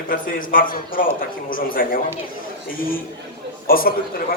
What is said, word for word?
Pracuję z bardzo pro takim urządzeniem i osoby, które